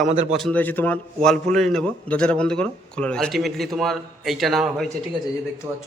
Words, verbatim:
আমাদের পছন্দ হয়েছে তোমার ওয়ালপুলেরই নেবো। দরজাটা বন্ধ করো, খোলা রয়েছে। আলটিমেটলি তোমার এইটা নেওয়া হয়েছে, ঠিক আছে, যে দেখতে পাচ্ছ